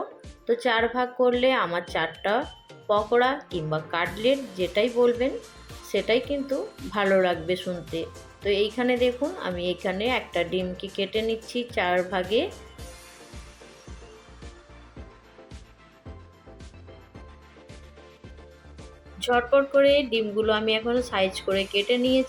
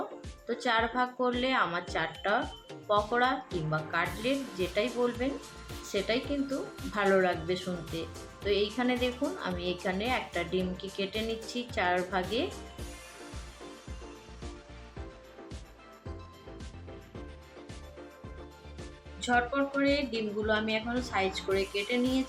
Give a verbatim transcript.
তো চার ভাগ করলে আমার চারটা পকোড়া কিংবা কাটলেট যেটাই বলবেন সেটাই কিন্তু ভালো লাগবে শুনতে। তো এইখানে দেখুন আমি এখানে একটা ডিমকে কেটে নিচ্ছি চার ভাগে। ঝটপট করে ডিমগুলো আমি এখন সাইজ করে কেটে নিয়েছি।